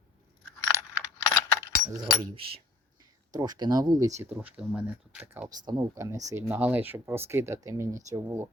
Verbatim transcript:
згорівші. Трошки на вулиці, трошки в мене тут така обстановка не сильна, але щоб розкидати, мені цього було